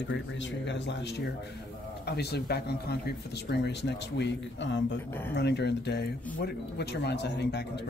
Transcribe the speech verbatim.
A great race for you guys last year. Obviously back on concrete for the spring race next week, um, but running during the day. What, what's your mindset heading back into